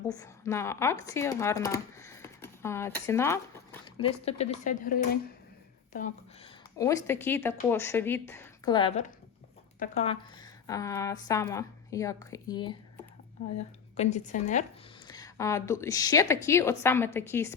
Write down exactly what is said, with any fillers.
Був на акції, гарна а, ціна, десь сто п'ятдесят гривень. Так. Ось такий також від Клевер. Така а, сама, як і а, кондиціонер. А, ще такий, от саме такий